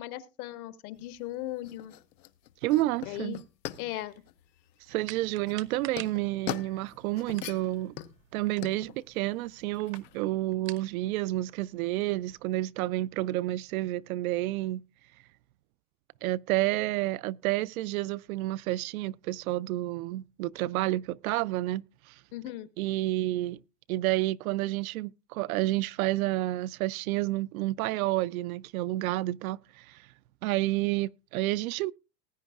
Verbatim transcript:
Malhação, Sandy Júnior. Que massa. Aí, é. Sandy Júnior também me, me marcou muito. Eu, também desde pequena, assim, eu, eu ouvia as músicas deles, quando eles estavam em programas de T V também. Até, até esses dias eu fui numa festinha com o pessoal do, do trabalho que eu tava, né? Uhum. E, e daí, quando a gente, a gente faz as festinhas num, num paiol ali, né? Que é alugado e tal. Aí, aí a gente